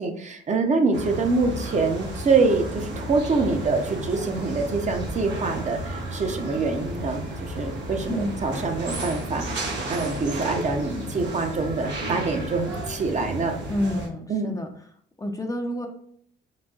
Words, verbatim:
嗯，那你觉得目前最就是拖住你的去执行你的这项计划的是什么原因呢？就是为什么早上没有办法，嗯，比如说按照你计划中的八点钟起来呢？嗯，是嗯的，我觉得如果